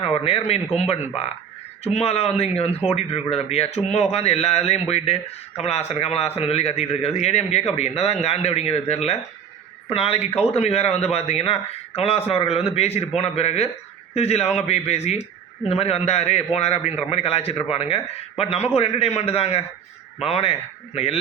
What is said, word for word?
அவர் நேர்மையின் கொம்பன்பா. சும்மாலாம் வந்து இங்கே வந்து ஓட்டிகிட்டு இருக்கக்கூடாது. அப்படியா சும்மா உட்காந்து எல்லா இதுலேயும் போயிட்டு கமலஹாசன் கமலஹாசன் சொல்லி கத்திகிட்டு இருக்கிறது ஏடிஎம்கேக்கு அப்படி என்ன தான் காண்டு அப்படிங்கிறது தெரில. இப்போ நாளைக்கு கௌதமி வேறு வந்து பார்த்திங்கன்னா கமலஹாசன் அவர்கள் வந்து பேசிட்டு போன பிறகு திருச்சியில் அவங்க போய் பேசி இந்த மாதிரி வந்தார் போனார் அப்படின்ற மாதிரி கலாய்ச்சிட்டு இருப்பானுங்க. பட் நமக்கு ஒரு என்டர்டெயின்மெண்ட் தாங்க மவனே. எல்லா